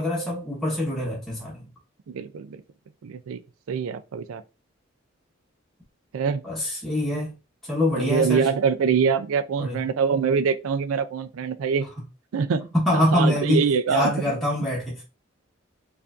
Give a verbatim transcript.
वगैरह सब ऊपर से जुड़े रहते हैं सारे। बिल्कुल बिल्कुल बिल्कुल, ये सही सही है आपका विचार। खैर, बस यही है। चलो बढ़िया है ये याद सर। करते रहिए आप, क्या कौन बढ़िया। फ्रेंड था वो, मैं भी देखता हूँ कि मेरा कौन फ्रेंड था ये। हाँ, आज मैं तो भी यही है याद काम। करता हूँ बैठे।